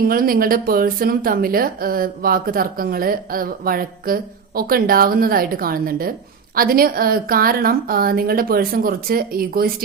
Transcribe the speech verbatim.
നിങ്ങളും നിങ്ങളുടെ പേഴ്സണും തമ്മിൽ വാക്ക് തർക്കങ്ങള് വഴക്ക് ഒക്കെ ഉണ്ടാവുന്നതായിട്ട് കാണുന്നുണ്ട്. അതിന് കാരണം നിങ്ങളുടെ പേഴ്സൺ കുറച്ച് ഈഗോയിസ്റ്റിക്